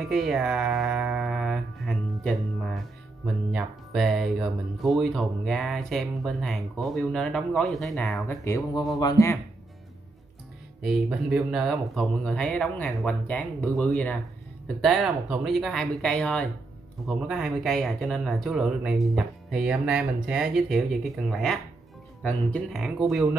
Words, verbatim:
cái uh, hành trình mà mình nhập về rồi mình khui thùng ra xem bên hàng của Pioneer nó đóng gói như thế nào các kiểu vân vân vân vân ha. Thì bên Pioneer có một thùng mọi người thấy đóng hàng hoành tráng bự bự vậy nè. Thực tế là một thùng nó chỉ có hai mươi cây thôi, một thùng nó có hai mươi cây à, cho nên là số lượng này nhập. Thì hôm nay mình sẽ giới thiệu về cái cần lẻ, cần chính hãng của Pioneer.